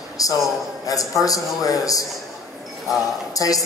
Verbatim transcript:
So, as a person who has uh, tasted